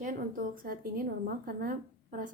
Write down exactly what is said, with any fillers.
untuk saat ini normal karena